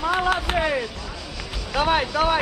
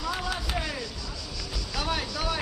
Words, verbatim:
Молодец! Давай, давай!